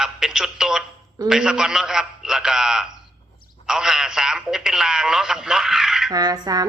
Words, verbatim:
เป็นชุดโต๊ดไปสกอนเนาะครับแล้วก็เอาหาสามไปเป็นรางเนาะครับเนาะหาสาม